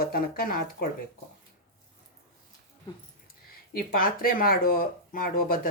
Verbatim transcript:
ತನಕ ನಾದ್ಕೊಳ್ಬೇಕು. ಈ ಪಾತ್ರೆ ಮಾಡೋ ಮಾಡುವ ಬದಲು